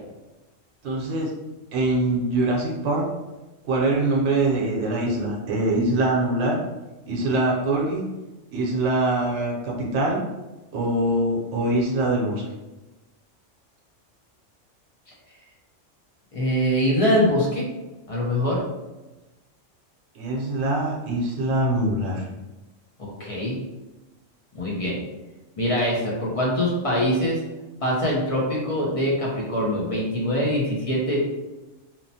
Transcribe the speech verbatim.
Entonces, en Jurassic Park, ¿cuál era el nombre de, de la isla? Eh, ¿Isla Anular? ¿Isla Corgi? ¿Isla Capital? ¿O, o Isla del Bosque? Eh, Isla del Bosque, a lo mejor. Es la Isla Anular. Ok, muy bien. Mira esta, ¿por cuántos países pasa el trópico de Capricornio? Veintinueve, diecisiete.